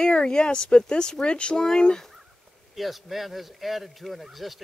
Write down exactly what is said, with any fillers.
There, yes, but this ridge line... Yes, man has added to an existing